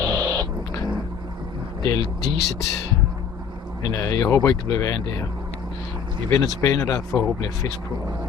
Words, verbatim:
Det er lidt diset. Men øh, jeg håber ikke, det bliver værre end det her. Vi vender tilbage, når der forhåbentlig er fisk på.